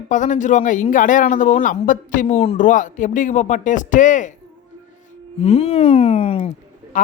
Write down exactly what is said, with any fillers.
பதினஞ்சு ரூபாங்க. இங்கே அடையார் ஆனந்த பவனில் ஐம்பத்தி மூணு ரூபா. எப்படிங்க பாப்பா டேஸ்ட்டு?